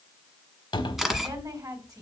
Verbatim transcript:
And then they had